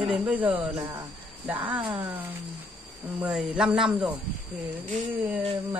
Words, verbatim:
Đến bây giờ là đã mười lăm năm rồi thì cái